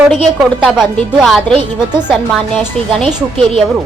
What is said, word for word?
ಕೊಡುಗೆ ಕೊಡ್ತಾ ಬಂದಿದ್ದು. ಆದರೆ ಇವತ್ತು ಸನ್ಮಾನ್ಯ ಶ್ರೀ ಗಣೇಶ್ ಹುಕ್ಕೇರಿ ಅವರು